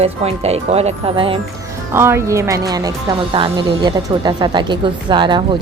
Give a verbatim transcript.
Waste point का एक और रखा हुआ है। और ये मैंने एनेक्स का मुल्तान में ले लिया था छोटा सा, ताकि गुजारा हो